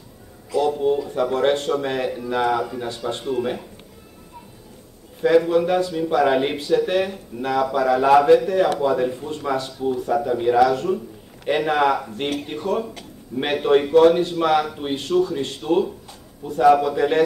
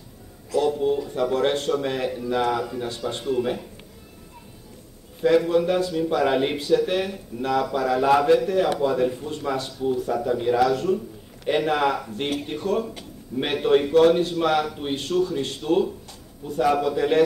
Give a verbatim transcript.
όπου θα μπορέσουμε να την ασπαστούμε. Φεύγοντας, μην παραλείψετε να παραλάβετε από αδελφούς μας που θα τα μοιράζουν ένα δίπτυχο με το εικόνισμα του Ιησού Χριστού που θα αποτελέσει